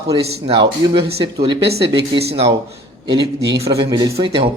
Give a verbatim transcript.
por esse sinal e o meu receptor ele perceber que esse sinal ele, de infravermelho ele foi interrompido,